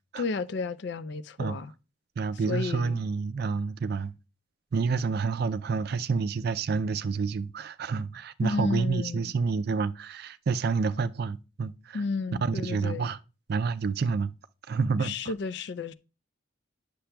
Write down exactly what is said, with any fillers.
对呀，对呀，对呀，没错嗯，啊。对啊，比如说所以，你，嗯，对吧？你一个什么很好的朋友，他心里其实在想你的小九九，你的好闺蜜其实嗯心里，对吧，在想你的坏话，嗯，然嗯，后你就对对对，觉得哇，完了，有劲了，是的，是的，